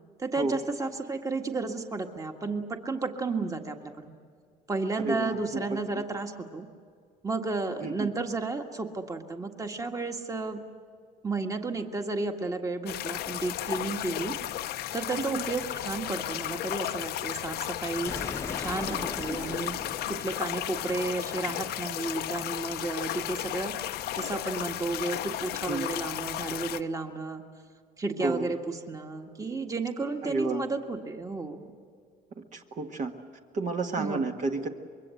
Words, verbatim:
तर त्यात हो. जास्त साफ-सफाई करायची गरजच पडत नाही. आपण पटकन-पटकन होऊन जाते आपल्याकडून. अरे पहिल्यांदा, वाह! दुसऱ्यांदा खूपच जरा छान. त्रास होतो. मग अ, हं, हं. नंतर जरा सोपं पडतं. मग तशा वेळेस अ, महिन्यातून एकदा जरी आपल्याला वेळ भेटला, आपण डीप क्लीनिंग केली, तर त्याचा उपयोग छान पडतो. मला तरी असं वाटते. साफ-सफाई छान राहते आणि कुठले काने-कोपरे असे राहत नाहीत आणि मग अ, तिथे सगळं जसं आपण म्हणतो व्यवस्थित पोछा हं. वगैरे लावणं, झाडू वगैरे लावणं, खिडक्या हो, हो. वगैरे पुसणं, की जेणेकरून अरे त्यांनीच वाह! मदत होते. हो. अच्छा, खूप छान. तर मला सांगा हो. ना, कधी-कधी